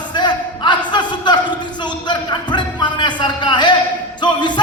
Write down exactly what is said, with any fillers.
आजचं सुद्धा कृतीचं उत्तर कॉन्फिडन्स मारण्यासारखं आहे. जो